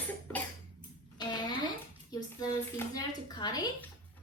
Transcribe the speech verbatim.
and use the scissors to cut it.